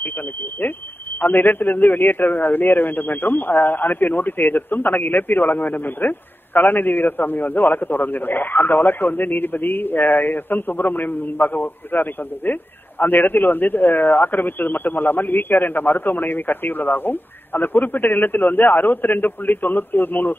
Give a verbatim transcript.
அனுப்பியது. அந்த இடத்திலிருந்து வெளியேற்ற வெளியேற வேண்டும் என்றும் அனுப்பிய நோட்டீஸை எதிர்த்தும் தனக்கு இழப்பீடு வழங்க வேண்டும் என்று கலாநிதி வீரசாமி வந்து வழக்கு தொடர்ந்திருந்தார். அந்த வழக்கு வந்து நீதிபதி எஸ் எம் சுப்பிரமணியம் முன்பாக விசாரணைக்கு வந்தது. அந்த இடத்தில் வந்து ஆக்கிரமித்தது மட்டுமல்லாமல் வி கேர் என்ற மருத்துவமனையை கட்டியுள்ளதாகவும் அந்த குறிப்பிட்ட நிலத்தில் வந்து அறுபத்தி ரெண்டு புள்ளி தொண்ணூத்தி மூணு